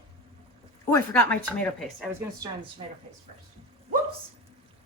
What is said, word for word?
Oh, I forgot my tomato paste. I was going to stir in the tomato paste first. Whoops.